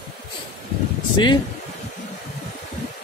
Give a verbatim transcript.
See?